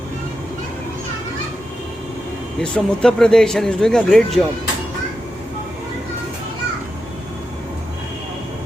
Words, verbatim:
He's from Uttar Pradesh and he's doing a great job.